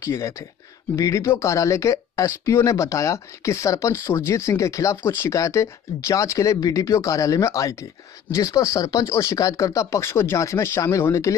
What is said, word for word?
किए गए थे। बीडीपीओ कार्यालय के एसपीओ ने बताया कि सरपंच सुरजीत सिंह के खिलाफ कुछ शिकायतें जांच के लिए बीडीपीओ कार्यालय में आई थी, जिस पर सरपंच और शिकायतकर्ता पक्ष को जांच में शामिल होने के लिए